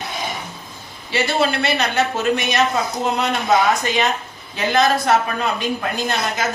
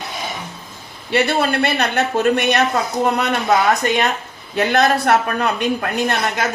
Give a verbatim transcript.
எது ஒன்றுமே நல்லா பொறுமையாக பக்குவமாக நம்ம ஆசையாக எல்லாரும் சாப்பிட்ணும் அப்படின்னு பண்ணினானாக்கா